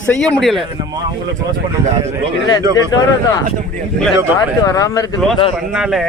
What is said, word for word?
செய்ய முடியல. அவங்கள க்ளோஸ் பண்ண முடியாது. இல்ல இந்த டோர் தான் காத்து வராம இருக்கு. க்ளோஸ் பண்ணாலே